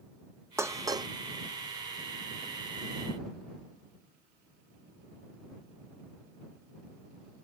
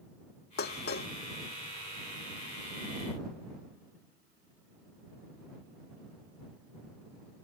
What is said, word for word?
(no speech)